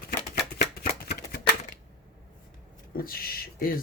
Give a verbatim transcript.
which is